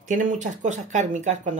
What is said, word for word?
tiene muchas cosas kármicas cuando